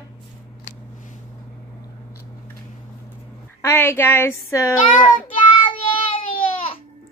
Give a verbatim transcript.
Alright guys, so